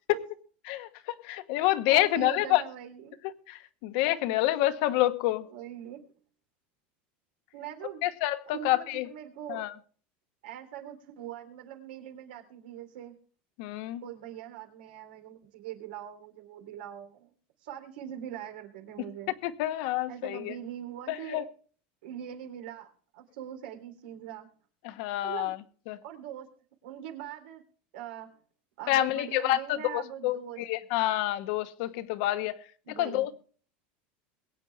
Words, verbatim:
ये वो देखने वाले ठीक है तो बस, वही। देखने वाले बस सब लोग को। वही, मैं तो उनके साथ तो काफी। मतलब मेरे को हाँ। ऐसा कुछ हुआ नहीं, मतलब मेले में जाती थी जैसे, हम्म। कोई भैया साथ में है, मेरे को मुझे ये दिलाओ, मुझे वो दिलाओ, सारी चीजें दिलाया करते थे मुझे। हाँ ऐसा सही है। कभी नहीं हुआ कि ये नहीं मिला, अफसोस है कि इस चीज का। हाँ। मतलब, और दोस्त उनके बाद, अ, अब फैमिली के बड़ी हो बाद गई तो मैं, अब दोस्तों की, दोस्त। हाँ दोस्तों की तो बात ही है। देखो वही। दोस्त